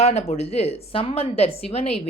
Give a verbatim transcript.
ஆன பொழுது சம்பந்தர் சிவனை